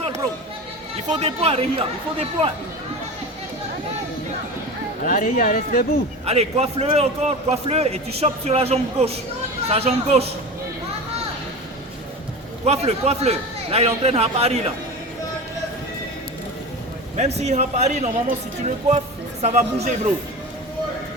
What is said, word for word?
Bro. Il faut des points, Réhia. Il faut des points. Allez, Réhia, reste debout. Allez, coiffe-le encore, coiffe-le et tu chopes sur la jambe gauche. Sa jambe gauche. Coiffe-le, coiffe-le. Là, il entraîne Hapari, là. Même si Hapari, normalement, si tu le coiffes, ça va bouger, bro.